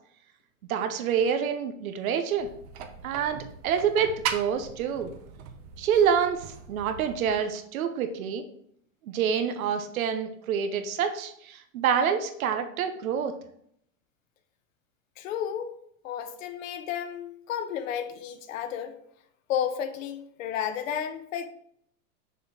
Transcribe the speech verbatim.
That's rare in literature. And Elizabeth grows too. She learns not to judge too quickly. Jane Austen created such balanced character growth. True, Austen made them complement each other perfectly rather than fight.